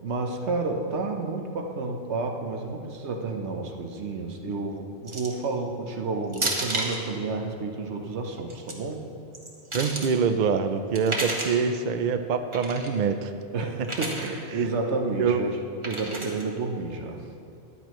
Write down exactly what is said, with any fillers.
Mas, cara, tá muito bacana o papo, mas eu vou precisar terminar umas coisinhas. Eu vou falando contigo ao longo da semana também a respeito de outros assuntos, tá bom? Tranquilo, Eduardo, que até porque isso aí é papo para mais de metro. Exatamente, eu já estou querendo dormir já.